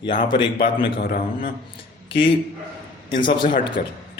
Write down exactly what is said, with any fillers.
यहाँ पर एक बात मैं कह रहा हूँ ना कि इन सब से हट कर,